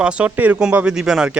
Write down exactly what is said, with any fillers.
পাসওয়ার্ডটা এরকমভাবে দিবেন আর কি।